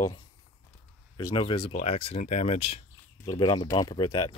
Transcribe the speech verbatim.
There's no visible accident damage. A little bit on the bumper, but that